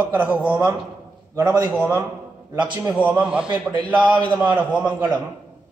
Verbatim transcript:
நவக்கிரக ஹோமம், கணபதி ஹோமம், லட்சுமி ஹோமம், அப்பேற்பட்ட எல்லா விதமான ஹோமங்களும்